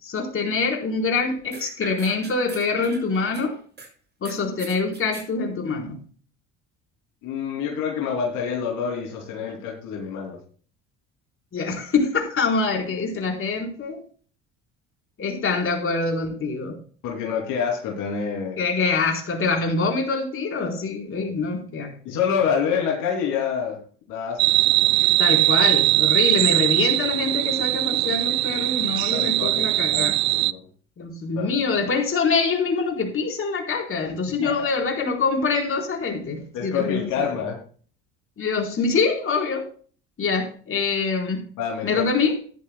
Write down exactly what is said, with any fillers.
¿Sostener un gran excremento de perro en tu mano o sostener un cactus en tu mano? Mm, yo creo que me aguantaría el dolor y sostener el cactus de mi mano. Ya, vamos a ver qué dice la gente. Están de acuerdo contigo. Porque no, qué asco tener... Qué, qué asco, te vas en vómito el tiro, sí. Uy, no, qué asco. Y solo al ver en la calle ya da asco. Tal cual, horrible. Me revienta la gente que saca a pasear los perros y no lo recoge la caca. Dios mío, después son ellos mismos los que pisan la caca. Entonces yo de verdad que no comprendo a esa gente. Es con el karma. Dios, sí, obvio. Ya. Eh, me toca a mí.